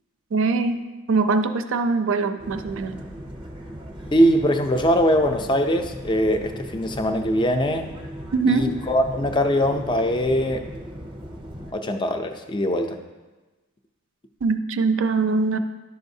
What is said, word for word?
Eh, ¿Cómo cuánto cuesta un vuelo, más o menos? Y, por ejemplo, yo ahora voy a Buenos Aires eh, este fin de semana que viene y Ujú. con una carrión pagué ochenta dólares y de vuelta. ochenta dólares.